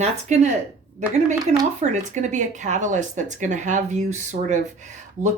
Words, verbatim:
That's going to, they're going to make an offer, and it's going to be a catalyst that's going to have you sort of look